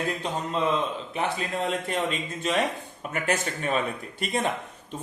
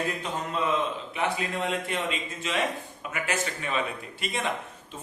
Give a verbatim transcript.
दिन तो हम क्लास लेने वाले थे और एक दिन जो है अपना टेस्ट रखने वाले थे, ठीक है ना। तो